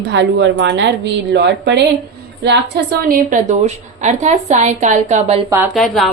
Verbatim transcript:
भालू और वानर वीर लौट पड़े। राक्षसों ने प्रदोष अर्थात सायंकाल का बल पाकर राम